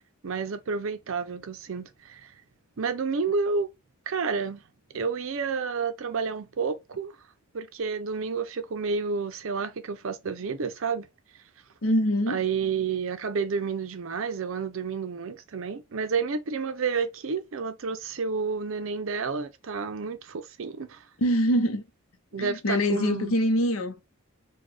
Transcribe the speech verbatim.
mais aproveitável que eu sinto. Mas domingo eu, cara, eu ia trabalhar um pouco, porque domingo eu fico meio, sei lá, o que que eu faço da vida, sabe? Uhum. Aí acabei dormindo demais, eu ando dormindo muito também. Mas aí minha prima veio aqui, ela trouxe o neném dela, que tá muito fofinho. Deve estar Nenenzinho com. pequenininho.